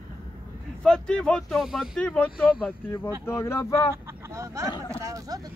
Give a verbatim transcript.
Fatti foto, fatti foto, fatti fotografa.